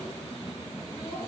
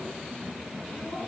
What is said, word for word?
(no speech)